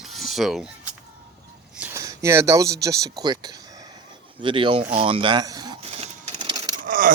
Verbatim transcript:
So yeah, that was just a quick video on that.